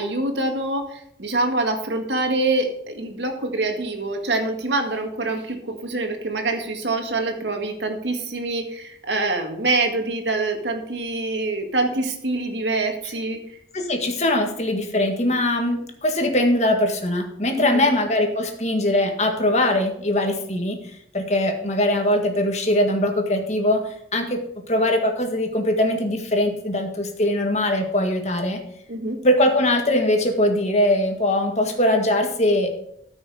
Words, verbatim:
aiutano, diciamo, ad affrontare il blocco creativo, cioè non ti mandano ancora in più confusione perché magari sui social trovi tantissimi eh, metodi, da- tanti, tanti stili diversi. Sì, sì, ci sono stili differenti, ma mh, questo dipende dalla persona. Mentre a me magari può spingere a provare i vari stili, perché magari a volte per uscire da un blocco creativo, anche provare qualcosa di completamente differente dal tuo stile normale può aiutare. Mhm. Per qualcun altro invece può dire, può un po' scoraggiarsi